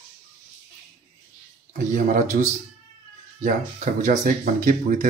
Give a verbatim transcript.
ये हमारा जूस या खरबूजा शेक बनके पूरी तरह